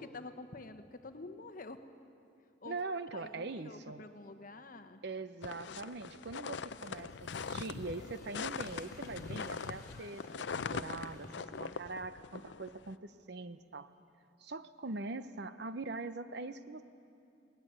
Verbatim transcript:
que estava acompanhando, porque todo mundo morreu. Ou não, então, é isso. Pra algum lugar. Exatamente. Quando você começa a assistir, e aí você tá indo bem, aí você vai bem até a sexta temporada, você fala, caraca, quanta coisa tá acontecendo e tal. Só que começa a virar, é isso que você